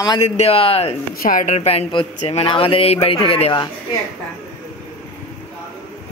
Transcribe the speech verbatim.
আমাদের দেওয়া শার্ট আর প্যান্ট পরছে, মানে আমাদের এই বাড়ি থেকে দেওয়া।